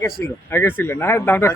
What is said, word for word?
আগে ছিল আগে ছিল না দামটা